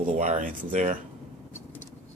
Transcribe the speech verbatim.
the wiring through there.